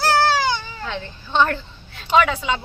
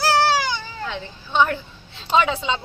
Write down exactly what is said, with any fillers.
అది వాడు వాడు అసలు